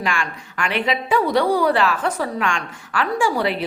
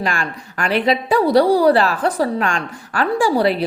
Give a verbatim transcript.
நான் அணைகட்ட உதவுவதாக சொன்னான். அந்த முறையில்